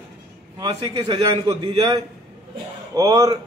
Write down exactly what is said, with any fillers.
फांसी की सजा इनको दी जाए और